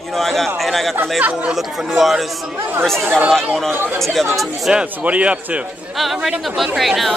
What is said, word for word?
You know, I got and I got the label. We're looking for new artists. Marissa's got a lot going on together too. So. Yeah. So what are you up to? Uh, I'm writing a book right now.